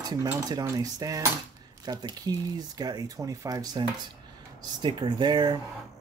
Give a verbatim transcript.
to mount it on a stand. Got the keys, got a twenty-five cent sticker there.